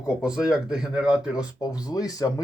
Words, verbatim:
Поза як дегенерати розповзлися, ми